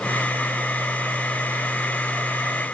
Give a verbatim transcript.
(no speech)